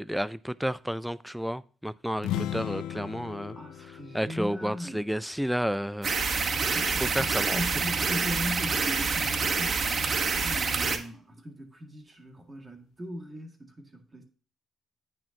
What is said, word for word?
Les Harry Potter, par exemple, tu vois. Maintenant, Harry Potter, euh, clairement, euh, Ah, c'était avec le Hogwarts génial. Legacy, là, euh, faut faire ça, moi. Un, un truc de Quidditch, je crois. J'adorais ce truc sur PlayStation.